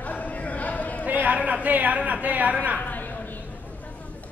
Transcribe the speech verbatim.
手やるな、手やるな、手やるな。